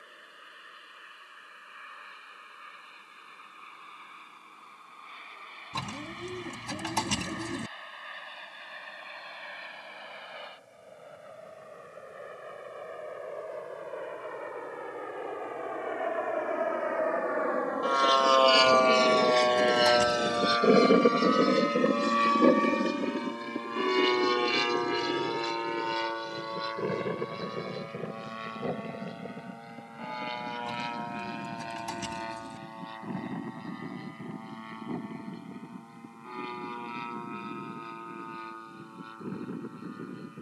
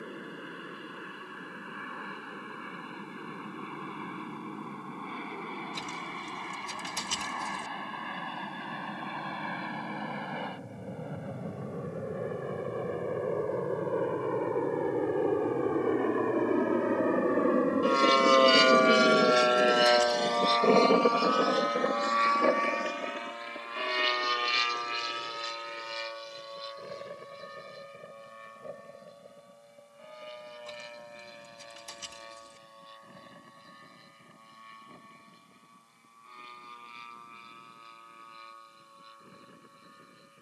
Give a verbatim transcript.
(no speech)